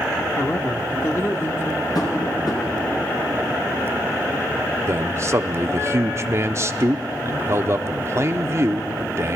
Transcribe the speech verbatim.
Then suddenly the huge man stooped and held up in plain view